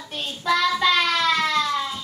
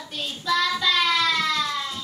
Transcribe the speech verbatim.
Happy Papa!